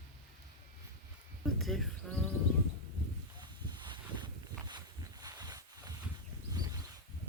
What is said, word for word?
Beautiful.